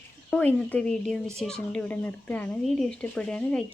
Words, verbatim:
അപ്പോൾ ഇന്നത്തെ വീഡിയോ വിശേഷങ്ങൾ ഇവിടെ നിർത്തുകയാണ്. Video ഇഷ്ടപ്പെടുകയാണ് like